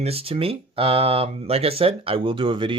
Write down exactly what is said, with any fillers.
this to me. Um, like I said, I will do a video